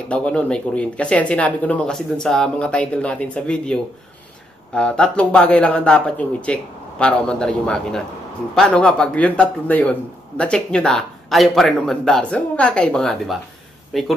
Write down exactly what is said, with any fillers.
daw ganun, may kuryente. Kasi yan, sinabi ko naman kasi dun sa mga title natin sa video, uh, tatlong bagay lang ang dapat yung i-check para umandar yung makina. Paano nga, pag yung tatlo na yun, na-check nyo na, ayaw pa rin umandar. So, kakaiba nga, di ba? May